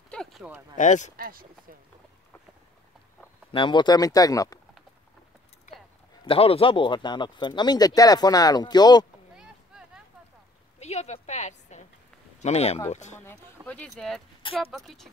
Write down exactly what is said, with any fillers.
Tök jól már. Ez? Esküszöm. Nem volt olyan, mint tegnap? De. De hallod, zabolhatnának fönn. Na mindegy, telefonálunk, jó? Jövök, persze. Na milyen volt? Mondani, hogy ezért Csaba kicsit